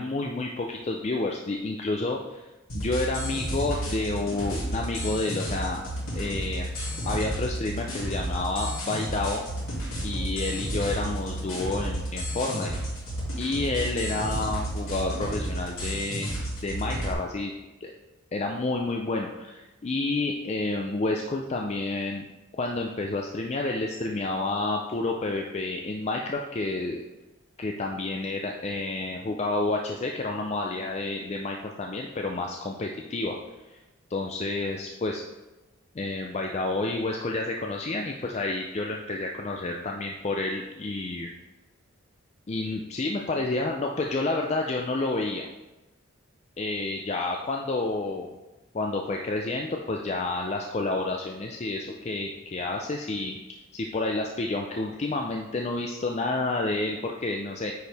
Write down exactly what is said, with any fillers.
muy muy poquitos viewers. Incluso yo era amigo de un amigo de él, o sea, eh, había otro streamer que se llamaba Baidao y él y yo éramos dúo en, en Fortnite. Y él era jugador profesional de, de Minecraft, así, era muy muy bueno. Y eh, Westcol también, cuando empezó a streamear, él streameaba puro PvP en Minecraft, que, que también era, eh, jugaba U H C, que era una modalidad de, de Minecraft también, pero más competitiva. Entonces, pues, eh, Baidao y Westcol ya se conocían y pues ahí yo lo empecé a conocer también por él y... Y sí, me parecía, no, pues yo la verdad yo no lo veía. Eh, ya cuando, cuando fue creciendo, pues ya las colaboraciones y eso que, que hace, sí, sí por ahí las pilló, aunque últimamente no he visto nada de él porque no sé,